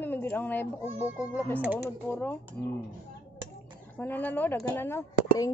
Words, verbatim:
Magid ang naibukog-bukog lo kay sa unod puro. Mm. Ano na lo, dagan na no.